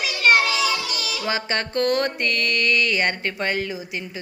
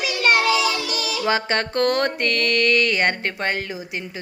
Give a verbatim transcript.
ఒక కోతి అరటిపళ్ళు తింటుంది.